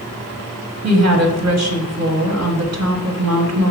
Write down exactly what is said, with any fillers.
He had a threshing floor on the top of Mount Moriah.